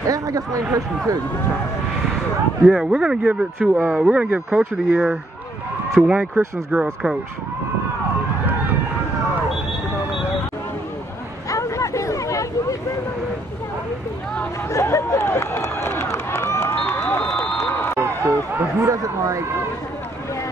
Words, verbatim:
And I guess Wayne Christian too. Yeah, we're gonna give it to uh, we're gonna give Coach of the Year to Wayne Christian's girls coach. But who doesn't like